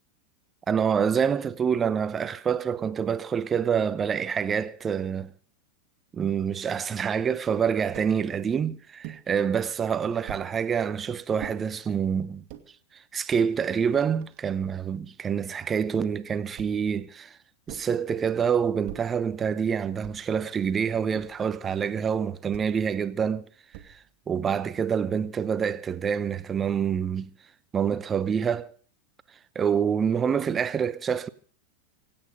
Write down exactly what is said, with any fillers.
انا زي ما انت بتقول، انا في اخر فترة كنت بدخل كده بلاقي حاجات آه، مش احسن حاجة، فبرجع تاني القديم. آه، بس هقول لك على حاجة. انا شفت واحد اسمه سكيب تقريبا، كان كانت حكايته ان كان في ست كده وبنتها بنتها دي عندها مشكلة في رجليها، وهي بتحاول تعالجها ومهتمية بيها جدا. وبعد كده البنت بدأت تتضايق من اهتمام مامتها بيها. والمهم في الآخر اكتشفنا